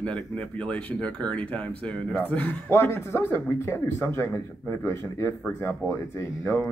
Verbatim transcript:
genetic manipulation to occur anytime soon. No. Well, I mean, to some extent, we can do some genetic manipulation if, for example, it's a known